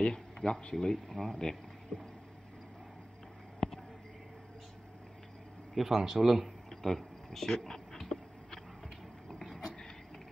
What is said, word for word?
góc xử lý nó đẹp. Cái phần sau lưng từ xíu